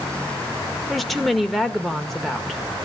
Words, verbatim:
There's too many vagabonds about.